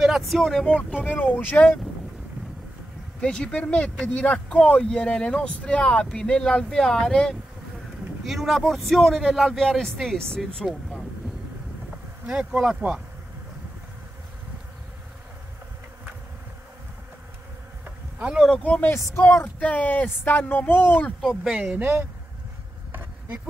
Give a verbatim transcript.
Operazione molto veloce che ci permette di raccogliere le nostre api nell'alveare in una porzione dell'alveare stesso, insomma. Eccola qua. Allora, come scorte stanno molto bene e